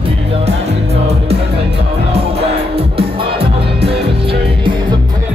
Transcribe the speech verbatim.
(no speech)